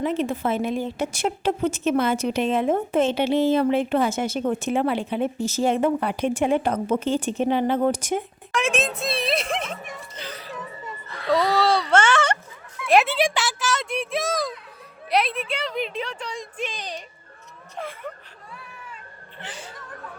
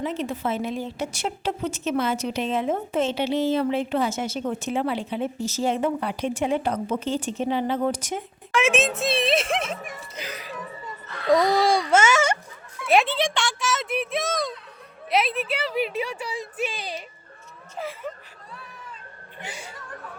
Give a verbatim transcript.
না, কিন্তু ফাইনালি একটা ছোট্ট পুচকে মাছ উঠে গেল। তো এটা নিয়েই আমরা একটু হাসাহাসি করছিলাম। আর এখানে পিসি একদম কাঠের ঝালে টকবকিয়ে চিকেন রান্না করছে। ও বাহ, এদিকে তাকাও জিজু, এইদিকেও ভিডিও চলছে।